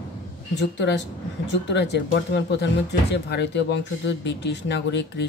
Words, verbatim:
যুক্তরাষ্ট্র যুক্তরাজ্যের বর্তমান প্রধানমন্ত্রী হচ্ছে ভারতীয় বংশোদ্ভূত ব্রিটিশ নাগরিক